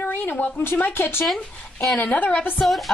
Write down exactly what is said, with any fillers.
And welcome to my kitchen and another episode of